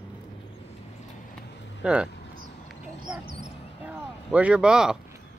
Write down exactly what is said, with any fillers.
Huh. Where's your ball?